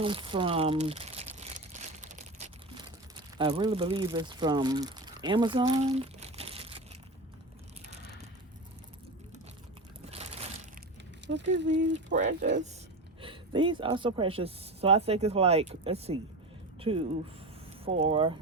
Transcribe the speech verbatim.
from, I really believe it's from Amazon. Look at these precious. These are so precious. So I think it's like, let's see, two, four,